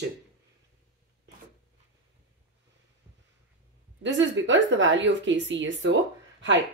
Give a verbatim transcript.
This is because the value of K C is so high.